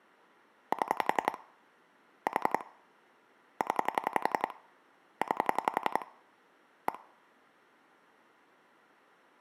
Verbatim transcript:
(no speech)